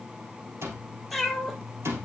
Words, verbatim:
(no speech)